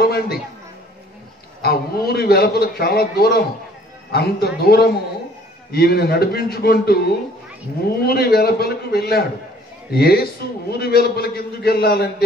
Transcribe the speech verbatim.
అండి ఆ ఊరి వెలుపల చాలా దూరం, అంత దూరము ఈమెను నడిపించుకుంటూ ఊరి వెలుపలకు వెళ్ళాడు. యేసు ఊరి వెలుపలకి ఎందుకు వెళ్ళాలంటే